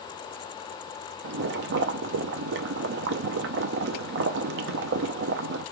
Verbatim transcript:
(no speech)